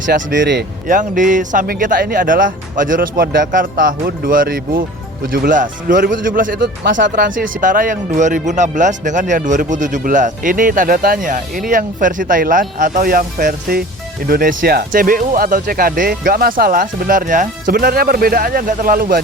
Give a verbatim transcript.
Indonesia sendiri. Yang di samping kita ini adalah Pajero Sport Dakar tahun dua ribu tujuh belas. dua ribu tujuh belas itu masa transisi antara yang dua ribu enam belas dengan yang dua ribu tujuh belas. Ini tanda tanya, ini yang versi Thailand atau yang versi Indonesia. C B U atau C K D nggak masalah sebenarnya. Sebenarnya perbedaannya nggak terlalu banyak.